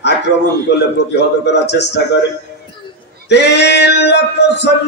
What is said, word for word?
আক্রমণ করলে প্রতিহত করার চেষ্টা করে। তিন লক্ষ